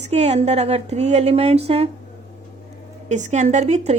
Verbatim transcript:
इसके अंदर अगर थ्री एलिमेंट्स हैं, इसके अंदर भी थ्री